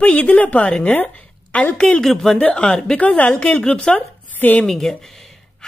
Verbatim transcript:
இப்போ இதுல பாருங்க alkyl group வந்து R because alkyl groups are same இங்க.